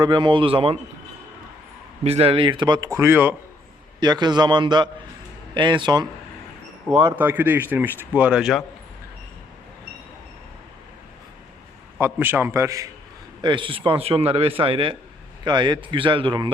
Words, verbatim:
problem olduğu zaman bizlerle irtibat kuruyor. Yakın zamanda en son Wart akü değiştirmiştik bu araca. altmış amper. Evet, süspansiyonları vesaire gayet güzel durumda.